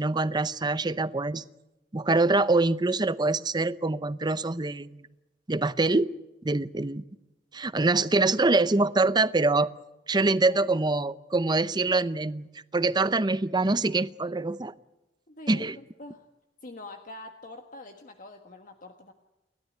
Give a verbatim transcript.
no encontrás esa galleta, puedes buscar otra, o incluso lo puedes hacer como con trozos de, de pastel, del, del, que nosotros le decimos torta, pero yo lo intento como, como decirlo, en, en, porque torta en mexicano sí que es otra cosa. Sí, no, acá torta, de hecho me acabo de comer una torta.